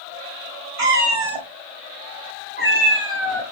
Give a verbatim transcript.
(no speech)